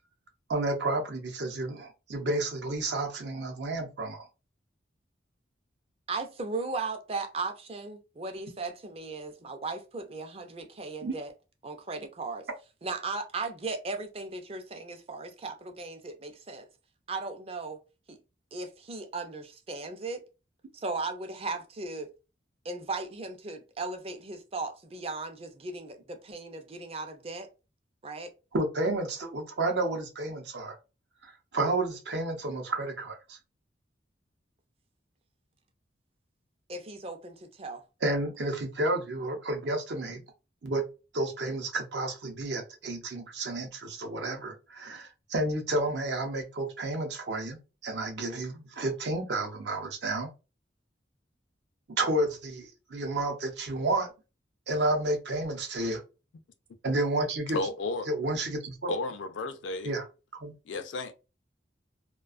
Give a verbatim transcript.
on that property because you're you're basically lease optioning the land from them. I threw out that option. What he said to me is, my wife put me one hundred K in debt on credit cards. Now, I, I get everything that you're saying as far as capital gains. It makes sense. I don't know he, if he understands it. So I would have to invite him to elevate his thoughts beyond just getting the pain of getting out of debt, right? Well, payments, find out what his payments are. Find out what his payments on those credit cards. If he's open to tell. And, and if he tells you or, or guesstimate what those payments could possibly be at eighteen percent interest or whatever, and you tell him, hey, I'll make those payments for you, and I give you fifteen thousand dollars down towards the, the amount that you want, and I'll make payments to you. And then once you get, or, or, once you get the or in reverse, Dave. Yeah. Yeah, same.